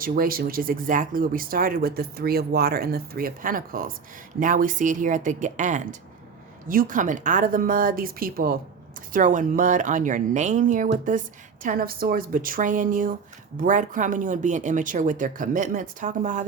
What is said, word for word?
situation, which is exactly where we started with the Three of Water and the Three of Pentacles. Now we see it here at the end. You coming out of the mud, these people throwing mud on your name here with this Ten of Swords, betraying you, breadcrumbing you and being immature with their commitments, talking about how